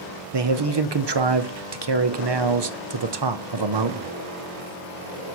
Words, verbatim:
They have even contrived to carry canals to the top of a mountain.